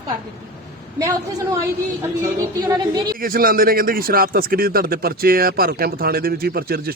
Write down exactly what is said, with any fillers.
ਕਰ ਦਿੱਤੀ। ਮੈਂ ਉੱਥੇ ਸੁਣਵਾਈ ਦੀ ਅਪੀਲ ਕੀਤੀ, ਉਹਨਾਂ ਨੇ ਮੇਰੀ ਲਾਉਂਦੇ ਨੇ, ਕਹਿੰਦੇ ਕਿ ਸ਼ਰਾਬ ਤਸਕਰੀ ਦੇ ਧੜ ਦੇ ਪਰਚੇ ਆ, ਭਰ ਕੈਂਪ ਥਾਣੇ ਦੇ ਵਿੱਚ ਵੀ ਪਰਚੇ